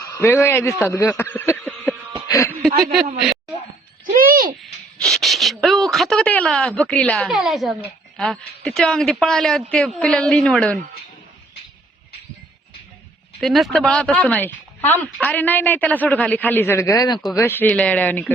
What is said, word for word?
वेगवेगळ्या दिसतात ग. अयो खातो का त्याला बकरीला त्याच्या अंग ते पळाल्यावर ते पिल्याला लीन वडवून ते नसतं बाळा तसं नाही. अरे नाही नाही त्याला सोड खाली खाली सोड ग नको ग श्रीला येड्यावानी.